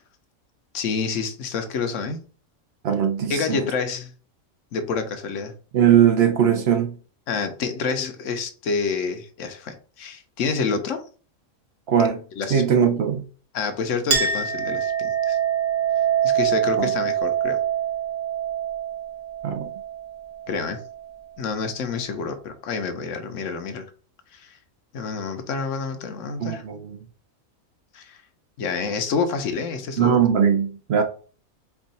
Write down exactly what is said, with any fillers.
Sí, sí, está asqueroso, ¿eh? Está ¿Qué rotísimo. galleta es? De pura casualidad. El de curación. Ah, ti- traes, este, ya se fue. ¿Tienes el otro? El ¿Cuál? de las Sí, tengo espinitas. todo. Ah, pues cierto, te pones el de las espinitas. Es que ese creo que está mejor, creo. Ah, Creo, ¿eh? No, no estoy muy seguro, pero ahí me voy, míralo, míralo, míralo. Me van a matar, me van a matar, me van a matar. mm, Ya, ¿eh? Estuvo fácil, ¿eh? Este estuvo no, fácil. hombre. Ya.